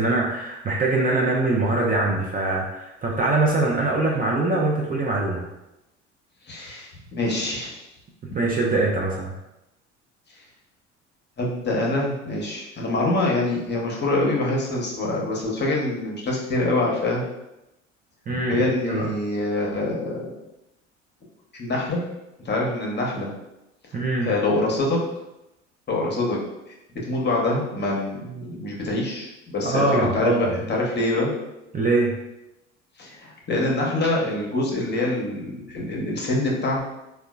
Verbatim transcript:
ان انا محتاج ان انا انمي المهاره دي عندي. ف طب تعالى مثلا انا اقول لك معلومه وانت تقول لي معلومه. ماشي. ماشي، ابدا انت مثلا. أبدأ أنا. ماشي. أنا معلومة يعني هي مشهورة أوي، بحس بس بس بتفاجئ إن مش ناس كتير أوي عارفاها. هي امم إن آه، النحلة، أنت عارف إن النحلة آه، امم لو قرصتك لو قرصتك بتموت بعدها، ما مش بتعيش. بس الفكرة، اه، أنت عارف بقى اه. أنت عارف ليه بقى؟ ليه؟ لأن النحلة الجزء اللي هي ال- ال- ال- السن بتاعها